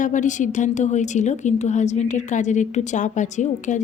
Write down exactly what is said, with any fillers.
যাবারই সিদ্ধান্ত হয়েছিল, কিন্তু হাজব্যান্ডের কাজের একটু চাপ আছে, ওকে